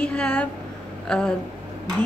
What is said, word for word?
We have uh,